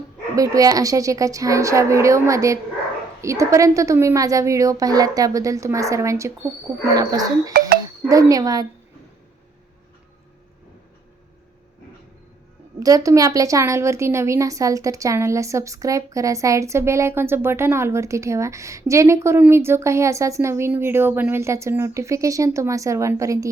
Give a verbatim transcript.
भेटूया अशाच एका छानशा व्हिडिओमध्ये. इथपर्यंत तुम्ही माझा व्हिडिओ पाहिलात त्याबद्दल तुम्हा सर्वांचे खूप खूप मनापासून धन्यवाद. जर तुम्ही आपल्या चॅनलवरती नवीन असाल तर चॅनलला सबस्क्राईब करा. साईडचं बेल आयकॉनचं बटन ऑलवरती ठेवा, जेणेकरून मी जो काही असाच नवीन व्हिडिओ बनवेल त्याचं नोटिफिकेशन तुम्हा सर्वांपर्यंत